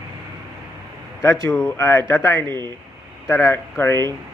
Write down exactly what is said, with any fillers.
that you uh, that I need that are carrying